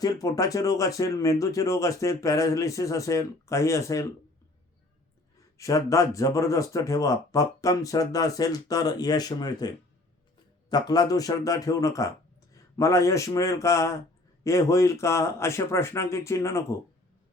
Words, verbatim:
असतील, पोटाचे रोग असेल, मेंदूचे रोग असतील, पॅरालिसिस असेल, काही असेल, श्रद्धा जबरदस्त ठेवा. पक्कम श्रद्धा असेल तर यश मिळते. तकलादू श्रद्धा ठेवू नका. मला यश मिळेल का, हे होईल का, असे प्रश्नांकित चिन्ह नको.